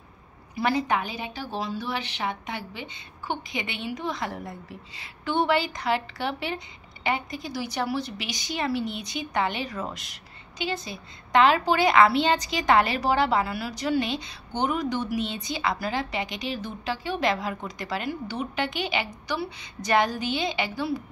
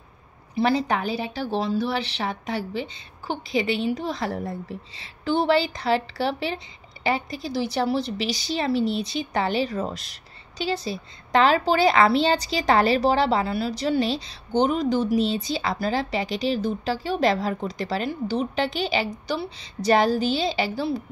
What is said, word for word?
মানে তালের একটা গন্ধ আর স্বাদ থাকবে, খুব খেতে কিন্তু ভালো লাগবে। টু বাই থার্ড কাপের এক থেকে দুই চামচ বেশি আমি নিয়েছি তালের রস, ঠিক আছে। তারপরে আমি আজকে তালের বড়া বানানোর জন্যে গরুর দুধ নিয়েছি। আপনারা প্যাকেটের দুধটাকেও ব্যবহার করতে পারেন। দুধটাকে একদম জাল দিয়ে একদম